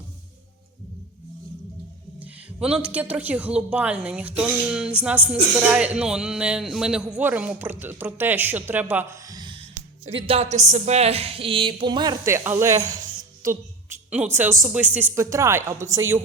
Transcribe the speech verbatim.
Воно таке трохи глобальне, ніхто з нас не збирає, ну, не, ми не говоримо про, про те, що треба віддати себе і померти, але тут, ну, це особистість Петра, або це його